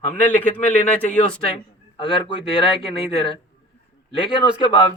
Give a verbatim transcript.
हमने लिखित में लेना चाहिए उस टाइम, अगर कोई दे रहा है कि नहीं दे रहा है, लेकिन उसके बावजूद